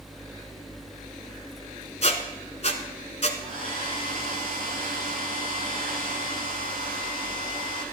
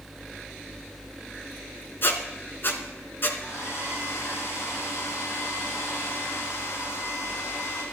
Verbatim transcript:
(no speech)